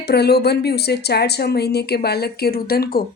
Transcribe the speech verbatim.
प्रलोभन भी उसे चार छह महीने के बालक के रुदन को